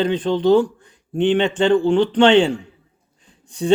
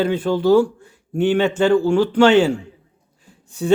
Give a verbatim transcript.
vermiş olduğum nimetleri unutmayın. Size